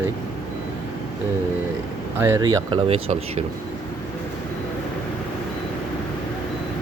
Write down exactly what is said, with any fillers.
e, ayarı yakalamaya çalışıyorum.